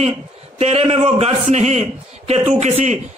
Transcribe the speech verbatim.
तेरे में वो गट्स नहीं कि तू किसी